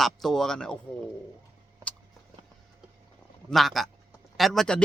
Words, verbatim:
ตับตัวกันโอ้โหหนักอะแอดว่าจะ